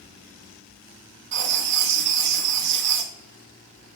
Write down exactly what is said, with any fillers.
(no speech)